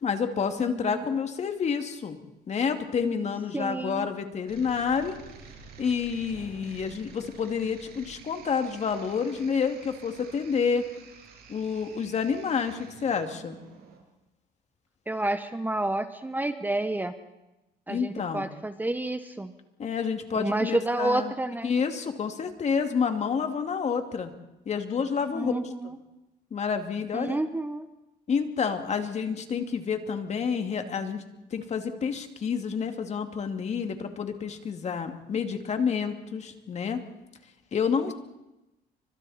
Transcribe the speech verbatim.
mas eu posso entrar com o meu serviço, né? Eu tô terminando já agora o Sim. veterinário e a gente- você poderia, tipo, descontar os valores, né, que eu fosse atender o- os animais. O que que você acha? Eu acho uma ótima ideia. A gente pode Então, fazer isso. é, a gente pode Uma ajuda a começar outra, né? isso, com certeza, uma mão lavando a outra. E as duas lavam o rosto. Uhum. Maravilha, olha. Uhum. Então, a gente tem que ver também, re- a gente tem que fazer pesquisas, né? Fazer uma planilha para poder pesquisar medicamentos, né? Eu não